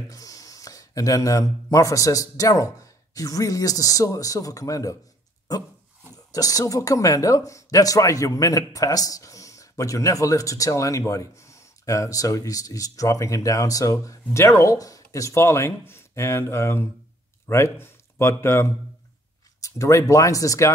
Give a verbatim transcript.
And then um, Martha says, Daryl, he really is the Silver, Silver Commando. Oh, the Silver Commando? That's right, you minute pests. But you never live to tell anybody. Uh, so he's, he's dropping him down. So Daryl is falling, and um, right? But um, the ray blinds this guy.